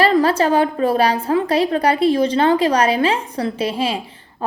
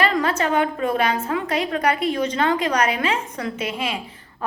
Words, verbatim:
Much about programmes, हम कई प्रकार की योजनाओं के बारे में सुनते हैं।